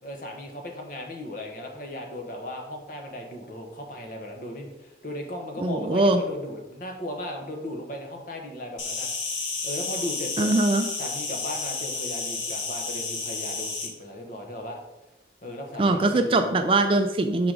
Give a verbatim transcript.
เออสามีเขาไปทำงานไม่อยู่อะไรเงี้ยแล้วภรรยาโดนแบบว่าห้องใต้บันไดดูดลงเข้าไปอะไรแบบนั้นโดยไม่โดยในกล้องมันก็มองไม่ค่อยเห็นว่าโดนดูดน่ากลัวมากโดนดูดลงไปในห้องใต้ดินอะไรแบบนั้นอ่ะเออแล้วพอดูดเสร็จสามีกลับบ้านมาเจอภรรยายืนกลางบ้านประเด็นคือภรรยาโดนสิงไปแล้วเรียบร้อยเนอะว่าเออแล้วอ๋อก็คือจบแบบว่าโดนสิงอย่างเงี้ย